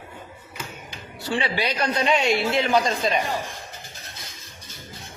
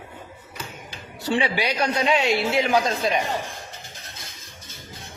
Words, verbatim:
ಸುಮ್ಮನೆ ಬೇಕಂತಾನೆ ಹಿಂದಿಯಲ್ಲಿ ಮಾತಾಡ್ತಾರೆ.